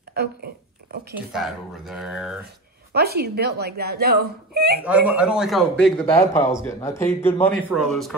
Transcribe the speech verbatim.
Okay. Okay. Get that over there. Why is she built like that? No. I, I don't like how big the bad pile's getting. I paid good money for all those cars.